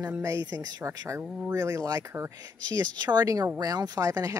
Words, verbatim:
An amazing structure. I really like her. She is charting around five and a half